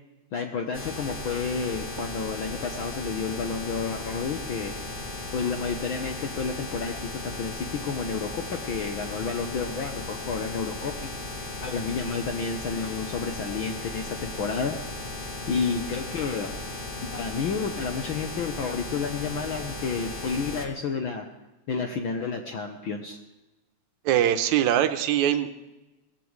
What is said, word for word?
la importancia como fue cuando el año pasado se le dio el Balón de Oro a Rodri, que pues la mayoritariamente fue la temporada que hizo tanto en City como en Eurocopa, que ganó el Balón de Oro a mejor jugador en Eurocopa. Lamine Yamal también salió sobresaliente en esa temporada, y creo que para mí, para mucha gente, el favorito es Lamine Yamal, aunque peligra eso de la, de la final de la Champions. Eh, sí, la verdad que sí, hay